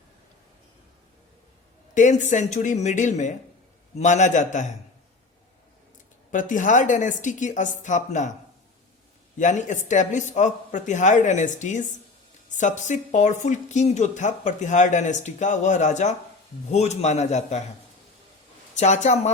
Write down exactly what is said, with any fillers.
Tenth century middle में माना जाता है। प्रतिहार डायनेस्टी की स्थापना यानी एस्टेब्लिश ऑफ प्रतिहार डायनेस्टीज, सबसे पावरफुल किंग जो था प्रतिहार डायनेस्टी का वह राजा भोज माना जाता है। चाचा